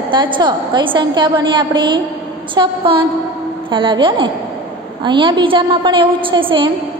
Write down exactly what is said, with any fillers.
સત્તા છ કઈ સંખ્યા બની આપણી છપ્પન ખ્યાલ આવ્યો ને અહીંયા બીજામાં પણ એવું જ છે સેમ